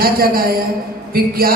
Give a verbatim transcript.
जगाया विज्ञान